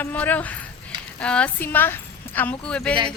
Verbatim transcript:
आमर सीमा आमको एबे